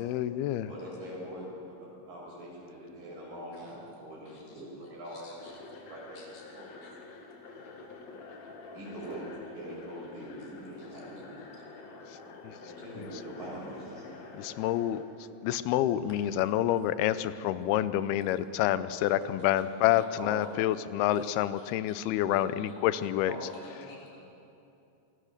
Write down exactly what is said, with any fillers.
Hell yeah. But to tell you what, a conversation that didn't had a long time before this, just to look at all that shit right there. Either way, it ain't no big This mode, this mode means I no longer answer from one domain at a time. Instead, I combine five to nine fields of knowledge simultaneously around any question you ask.